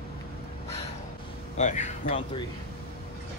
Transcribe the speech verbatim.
All right, round three.